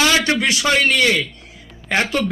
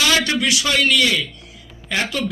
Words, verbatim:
বিষয় নিয়ে এত